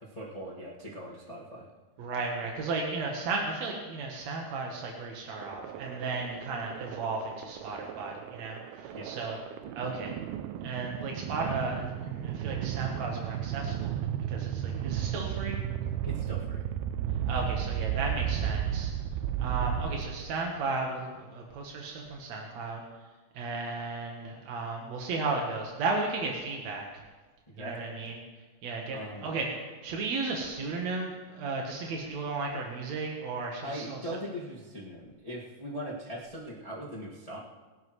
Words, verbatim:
a foothold yet to go into Spotify. Right, right. Because like you know, sound. I feel like you know, SoundCloud is like where you start off, and then you kind of evolve into Spotify. You know. Yeah. So okay, and like Spot. Uh, and, and I feel like SoundCloud is more accessible because it's like, is it still free? It's still free. Okay, so yeah, that makes sense. Um, okay, so SoundCloud, we'll post our stuff on SoundCloud, and um, we'll see how it goes. That way we can get feedback. You know what I mean? Yeah. Get um, okay. Should we use a pseudonym uh, just in case people don't like our music, or should I we don't think we should use a pseudonym. If we want to test something out with a new song,